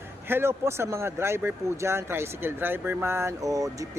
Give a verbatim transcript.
Hello po sa mga driver po dyan, tricycle driver man o jeepney